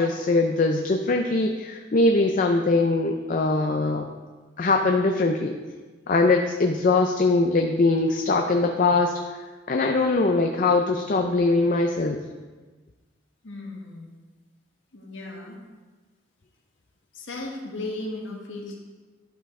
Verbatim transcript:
said this differently, maybe something uh, happened differently. And it's exhausting, like being stuck in the past. And I don't know, like, how to stop blaming myself. Hmm. Yeah. Self blame, you know, feels